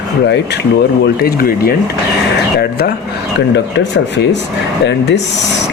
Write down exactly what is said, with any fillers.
write lower voltage gradient at the conductor surface, and this